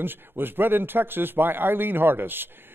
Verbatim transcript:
was read in Texas by Eileen Hardis.